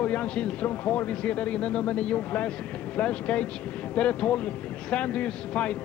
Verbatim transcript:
Örjan Kihlström kvar, vi ser där inne nummer nio Flash, Flash Cage. Där är tolv Sandys Fight.